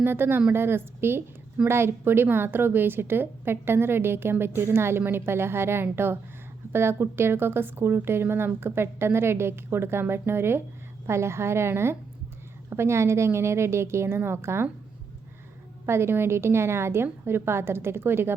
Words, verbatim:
ഇന്നത്തെ നമ്മുടെ റെസിപ്പി നമ്മുടെ അരിപ്പൊടി മാത്രം ഉപയോഗിച്ചിട്ട് പെട്ടെന്ന് റെഡിയാക്കാൻ പറ്റിയൊരു നാല് മണി പലഹാരമാണ് കേട്ടോ. അപ്പോൾ ആ കുട്ടികൾക്കൊക്കെ സ്കൂൾ വിട്ട് വരുമ്പോൾ നമുക്ക് പെട്ടെന്ന് റെഡിയാക്കി കൊടുക്കാൻ പറ്റുന്ന ഒരു പലഹാരമാണ്. അപ്പോൾ ഞാനിത് എങ്ങനെ റെഡിയാക്കിയെന്ന് നോക്കാം. അപ്പോൾ അതിന് വേണ്ടിയിട്ട് ഞാൻ ആദ്യം ഒരു പാത്രത്തിലേക്ക് ഒരു കപ്പ്